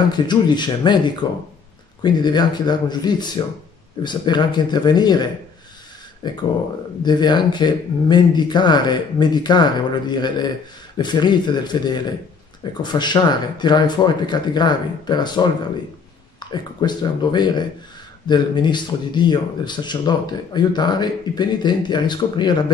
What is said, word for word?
anche giudice, medico, quindi deve anche dare un giudizio, deve sapere anche intervenire, ecco, deve anche mendicare, medicare, voglio dire, le, le ferite del fedele, ecco, fasciare, tirare fuori i peccati gravi per assolverli. Ecco, questo è un dovere del ministro di Dio, del sacerdote, aiutare i penitenti a riscoprire la